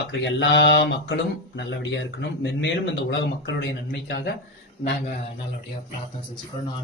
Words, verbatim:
பார்க்குற எல்லா மக்களும் நல்லபடியா இருக்கணும். மென்மேலும் இந்த உலக மக்களுடைய நன்மைக்காக நாங்க நல்லபடியா பிரார்த்தனை செஞ்சுக்கிறோம்.